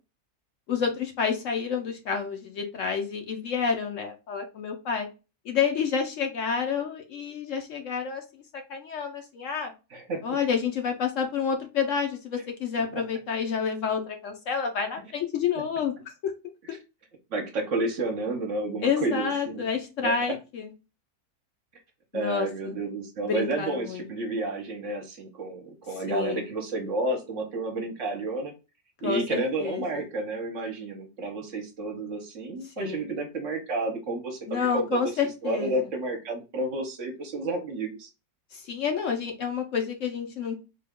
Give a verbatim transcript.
Os outros pais saíram dos carros de trás e e vieram, né, falar com meu pai. E daí eles já chegaram e já chegaram, assim, sacaneando, assim: "Ah, olha, a gente vai passar por um outro pedágio, se você quiser aproveitar e já levar outra cancela, vai na frente de novo". Vai que tá colecionando, né, alguma coisa Exato, assim. é strike. Ai, meu Nossa, Deus do céu. Mas é bom brincaram esse tipo muito. de viagem, né, assim, com com a galera que Sim, você gosta, uma turma brincalhona, com e querendo ou não certeza. marca, né, eu imagino, pra vocês todos, assim, imagino que Sim. deve ter marcado, como você tá me Não, com contando essa história, deve certeza. ter marcado pra você e para os seus amigos. Sim, é não, a gen é uma coisa que a gente não